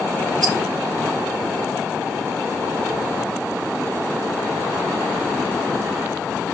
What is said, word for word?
(no speech)